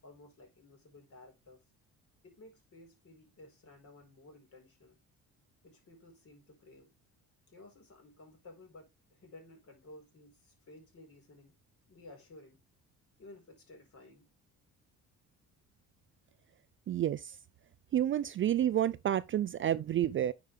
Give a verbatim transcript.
almost like invisible directors. It makes space feel less random and more intentional, which people seem to crave. Chaos is uncomfortable, but hidden control feels strangely reasoning, reassuring, even if it's terrifying. Yes, humans really want patterns everywhere.